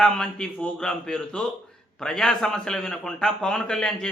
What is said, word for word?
మంత్రి ప్రోగ్రాం పేరుతో ప్రజా సమస్యలు వినకుండా పవన్ కళ్యాణ్